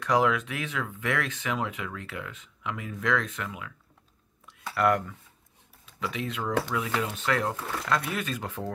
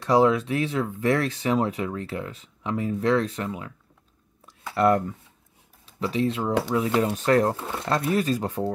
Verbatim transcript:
colors. These are very similar to Ricoh's. I mean, very similar. Um, but these were really good on sale. I've used these before.